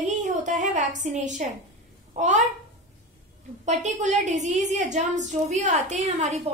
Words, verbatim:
ही होता है वैक्सीनेशन। और पर्टिकुलर डिजीज या जर्म्स जो भी आते हैं हमारी